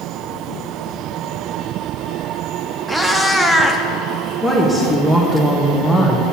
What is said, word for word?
Twice he walked along the line.